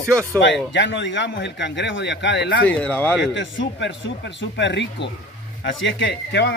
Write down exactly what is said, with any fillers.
Vaya, ya no digamos el cangrejo de acá del lago. Sí, de la Valve. Este es súper, súper, súper rico. Así es que, ¿qué van a